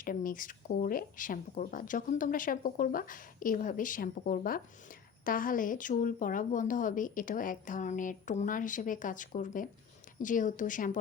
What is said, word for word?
এটা মিক্সড করে শ্যাম্পু করবা। যখন তোমরা শ্যাম্পু করবা এইভাবে শ্যাম্পু করবা, তাহলে চুল পড়া বন্ধ হবে। এটাও এক ধরনের টোনার হিসেবে কাজ করবে, যেহেতু শ্যাম্পু